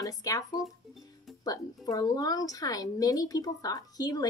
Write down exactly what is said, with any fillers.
on a scaffold, but for a long time, many people thought he lay